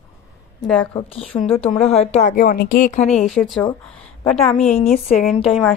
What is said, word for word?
দেখো কি সুন্দর, তোমরা হয়তো আগে অনেকেই এখানে এসেছো, বাট আমি এই নিয়ে সেকেন্ড টাইম